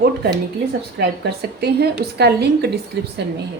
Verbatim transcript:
Support करने के लिए सब्सक्राइब कर सकते हैं, उसका लिंक डिस्क्रिप्शन में है।